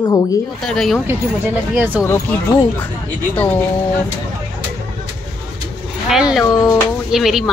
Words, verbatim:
होगी। उतर गई हूँ क्योंकि मुझे लगी है जोरों की भूख। तो हेलो, ये मेरी